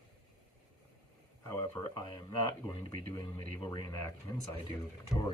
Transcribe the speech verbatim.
However, I am not going to be doing medieval reenactments. I do Victorian.